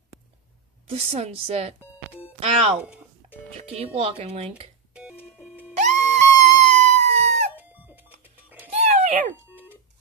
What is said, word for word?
The sunset. Ow. Just keep walking, Link. Ah! Get over here!